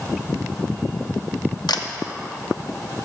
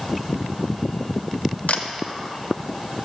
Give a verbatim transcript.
(no speech)